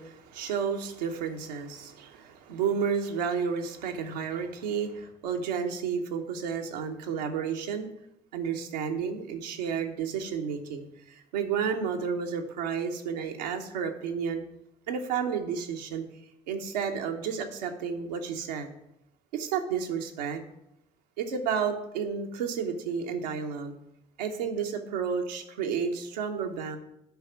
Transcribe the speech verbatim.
shows differences. Boomers value respect and hierarchy, while Gen Z focuses on collaboration, understanding, and shared decision making. My grandmother was surprised when I asked her opinion on a family decision instead of just accepting what she said. It's not disrespect, it's about inclusivity and dialogue. I think this approach creates stronger bonds.